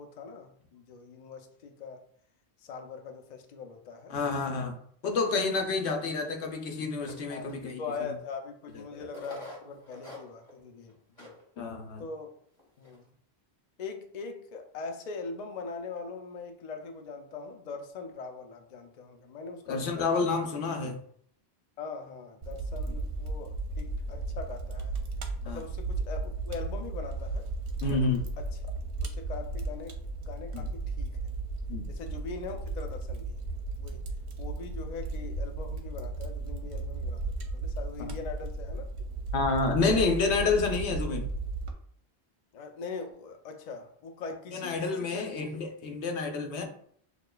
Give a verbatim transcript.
वो था ना जो यूनिवर्सिटी का साल भर का जो फेस्टिवल होता है। हाँ हाँ हाँ, वो तो कहीं ना कहीं जाते ही रहते हैं, कभी किसी यूनिवर्सिटी में कभी कहीं। तो आया था अभी कुछ, मुझे लग रहा है पहले की बात है जो। हाँ तो एक एक ऐसे एल्बम बनाने वालों में मैं एक लड़के को जानता हूँ, दर्शन रावल, आप जानते होंगे, मैंने उसका दर्शन रावल नाम सुना है। हाँ हाँ, दर्शन वो ठीक अच्छा गाता है, मतलब उससे कुछ एल्बम ही बनाता है अच्छा, उससे काफी गाने गाने काफी ठीक है। जैसे जुबीन है उसी तरह दर्शन भी वही, वो भी जो है कि एल्बम ही बनाता है, जुबीन भी एल्बम ही बनाता है, शायद वो इंडियन आइडल से है ना। हाँ नहीं नहीं, इंडियन आइडल से नहीं है जुबीन, नहीं अच्छा वो इंडियन आइडल में इंडियन आइडल में